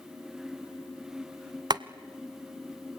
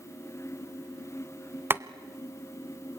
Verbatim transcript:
(no speech)